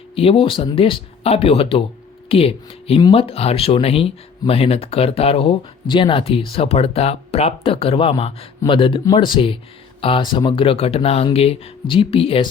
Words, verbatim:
એવો સંદેશ આપ્યો હતો કે હિંમત હારશો નહીં, મહેનત કરતા રહો, જેનાથી સફળતા પ્રાપ્ત કરવામાં મદદ મળશે. આ સમગ્ર ઘટના અંગે જીપીએસ